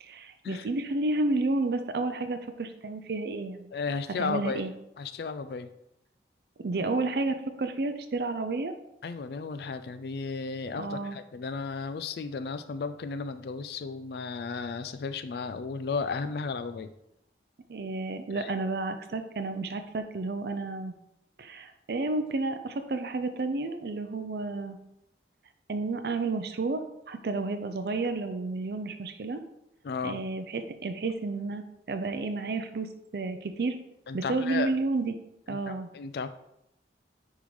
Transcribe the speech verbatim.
يا سيدي خليها مليون، بس اول حاجة تفكر تعمل فيها ايه يعني؟ آه، هشتري هتعملها عربية. ايه؟ هشتري عربية. دي اول حاجة تفكر فيها تشتري عربية؟ أيوة دي أول حاجة، دي أفضل حاجة. اه. ده أنا بصي، ده أنا أصلا ممكن إن أنا ما أتجوزش وما أسافرش مع، واللي هو أهم حاجة العربية. إيه لا، انا بقى عكسك، انا مش عكسك اللي هو انا إيه، ممكن افكر في حاجة تانية اللي هو ان انا اعمل مشروع حتى لو هيبقى صغير، لو مليون مش مشكلة. اه. إيه بحيث بحيث ان انا ابقى ايه معايا فلوس آه، كتير أنت بسبب عاملة المليون دي. أنت اه. أنت